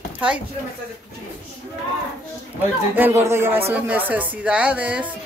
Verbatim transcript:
Ay, el gordo lleva sus necesidades.